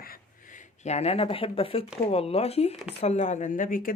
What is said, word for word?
يعني انا بحب افكه والله. صلوا على النبي كده.